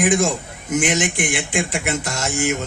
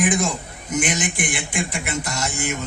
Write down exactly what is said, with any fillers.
ಹಿಡಿದು ಮೇಲಕ್ಕೆ ಎತ್ತಿರ್ತಕ್ಕಂತಹ ಈ